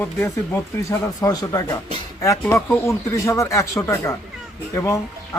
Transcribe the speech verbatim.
দিয়েছি বত্রিশ হাজার ছয়শো টাকা, এক লক্ষ উনত্রিশ হাজার একশো টাকা এবং